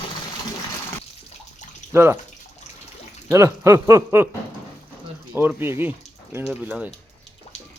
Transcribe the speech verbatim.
चलो चलो ਹੋਰ ਪੀ ਗਈ ਇਹਦੇ ਪੀ ਲਾਂਗੇ